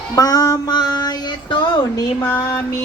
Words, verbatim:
मामा येतो नि मामी